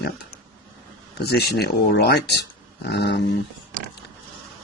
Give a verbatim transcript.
Yep. Position it all right. Um,